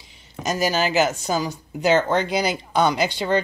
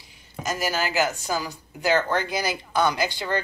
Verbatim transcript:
And then I got some, their organic um, extra virgin